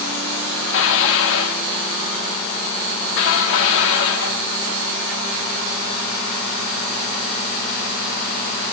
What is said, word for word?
(no speech)